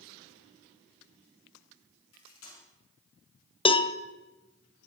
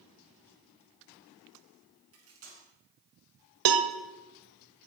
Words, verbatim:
(no speech)